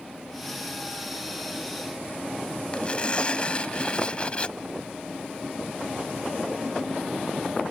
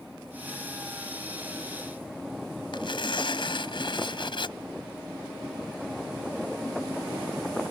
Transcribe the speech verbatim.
(no speech)